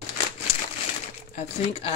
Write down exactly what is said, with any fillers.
I think I